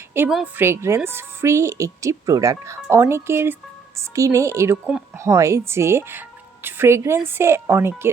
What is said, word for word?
এবং fragrance free একটি product. অনেকের স্কিনে এরকম হয় যে ফ্রেগরেন্সে অনেকের